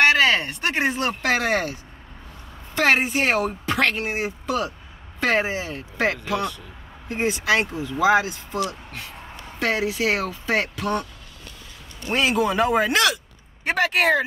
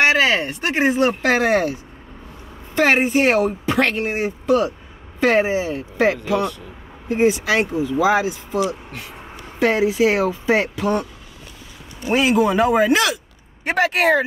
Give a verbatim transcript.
fat ass. Look at his little fat ass. Fat as hell. He pregnant as fuck. Fat ass. Fat punk. Look at his ankles. Wide as fuck. Fat as hell. Fat punk. We ain't going nowhere. Look! Get back in here.